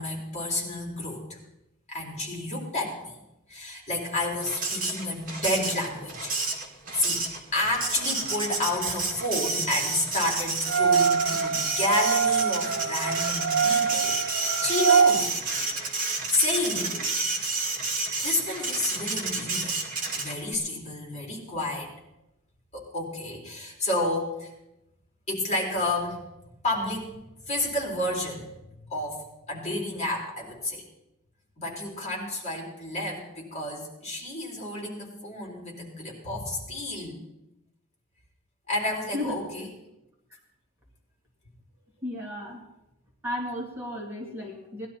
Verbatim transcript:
my personal growth. And she looked at me like I was speaking a dead language. She actually pulled out her phone and started scrolling through a gallery of random people she knows, saying, "This one is very intelligent, very stable, very quiet." O- Okay, so it's like a public physical version of a dating app, I would say. But you can't swipe left because she is holding the phone with a grip of steel. And I was like, okay, Yeah, I'm also always like just